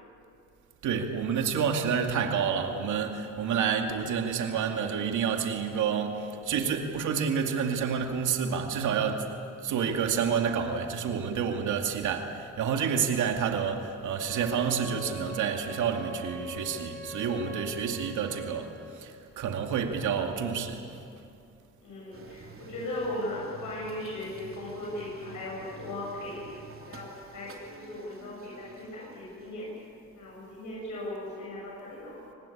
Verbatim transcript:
对，我们的期望实在是太高了。我们我们来读计算机相关的，就一定要进一个最最不说进一个计算机相关的公司吧，至少要做一个相关的岗位，这是我们对我们的期待。然后这个期待它的呃实现方式就只能在学校里面去学习，所以我们对学习的这个可能会比较重视。嗯，我觉得我们关于学习工作这一块还有很多可以聊，还有就是我们都可以再分享一些经验。那我们今天就先聊到这里了。